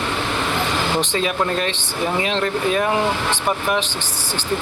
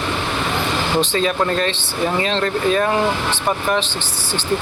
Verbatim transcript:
Hosting Japan guys. Yang yang yang spot cash sixty